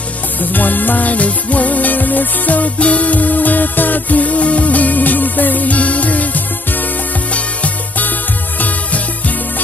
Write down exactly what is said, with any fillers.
'Cause one minus one is so blue without you, baby.